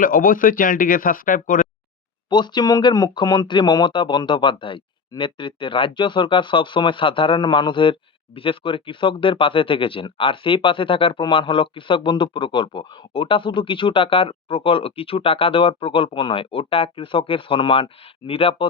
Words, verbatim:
অবশ্যই চ্যানেলটিকে সাবস্ক্রাইব করে। পশ্চিমবঙ্গের মুখ্যমন্ত্রী মমতা বন্দ্যোপাধ্যায় নেতৃত্বে রাজ্য সরকার সবসময় সাধারণ মানুষের বিশেষ করে কৃষকদের পাশে থেকেছেন, আর সেই পাশে থাকার প্রমাণ হলো কৃষক বন্ধু প্রকল্প। ওটা শুধু কিছু টাকার প্রকল্প কিছু টাকা দেওয়ার প্রকল্প নয়, ওটা কৃষকের সম্মান, নিরাপদ